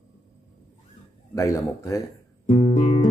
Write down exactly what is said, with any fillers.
Đây là một thế.